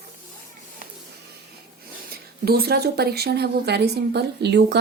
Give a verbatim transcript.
दूसरा जो परीक्षण है वो वेरी सिंपल, ल्यू का